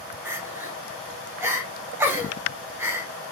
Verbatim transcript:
(no speech)